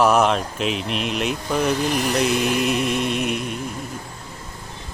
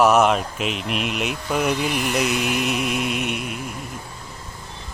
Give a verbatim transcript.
வாழ்க்கை நிலைப்பதில்லை.